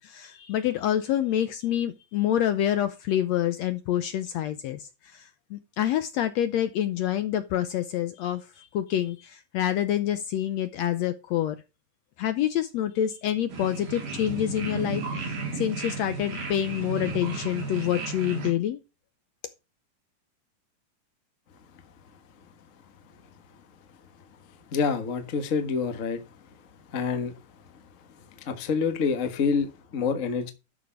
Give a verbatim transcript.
but it also makes me more aware of flavors and portion sizes. I have started like enjoying the processes of cooking rather than just seeing it as a chore. Have you just noticed any positive changes in your life since you started paying more attention to what you eat daily? Yeah, what you said, you are right. And absolutely, I feel more energy